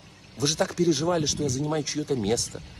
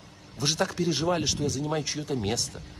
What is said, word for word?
Вы же так переживали, что я занимаю чье-то место.